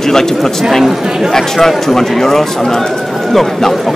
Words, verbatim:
Would you like to put something extra, two hundred euros on the... No. No, okay.